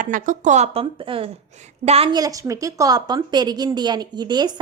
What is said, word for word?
నాకు కోపం ధాన్యలక్ష్మికి కోపం పెరిగింది అని. ఇదే